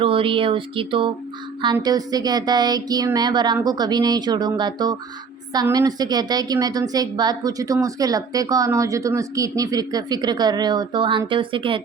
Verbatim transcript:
हो रही है उसकी। तो हानते उससे कहता है कि मैं बरहम को कभी नहीं छोड़ूंगा। तो संगमिन उससे कहता है कि मैं तुमसे एक बात पूछूं, तुम उसके लगते कौन हो जो तुम उसकी इतनी फिक्र फिक्र कर रहे हो। तो हानते उससे कहता